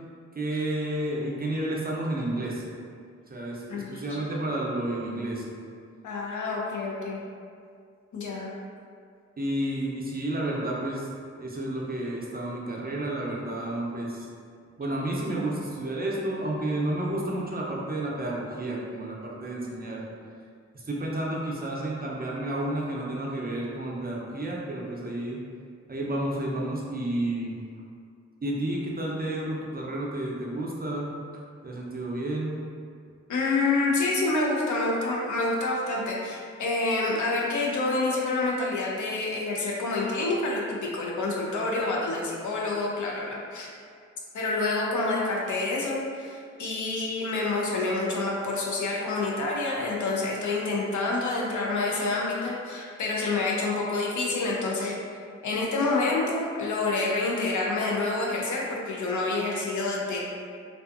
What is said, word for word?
¿qué, qué nivel estamos en inglés? O sea, es- exclusivamente para lo en inglés. Ah, ok, ok. Ya. Y, y sí, la verdad, pues eso es lo que he estado en mi carrera. La verdad, pues, bueno, a mí sí me gusta estudiar esto, aunque no me gusta mucho la parte de la pedagogía, como la parte de enseñar. Estoy pensando quizás en cambiarme a una que no tenga que ver con pedagogía, pero pues ahí, ahí vamos, ahí vamos. Y, y a ti, ¿qué tal te ha ido con tu carrera? ¿Te, te gusta? ¿Te has sentido bien? Mm, sí, sí, me gusta, me gusta, me gusta bastante. Em, a ver que yo inicié con la mentalidad de ejercer como en clínica, lo típico, el consultorio, vas donde el psicólogo, bla, bla, bla. Pero luego como descarté eso y me emocioné mucho más por social comunitaria, entonces estoy intentando adentrarme a ese ámbito, pero se me ha hecho un poco difícil, entonces en este momento logré reintegrarme de nuevo a ejercer porque yo no había ejercido desde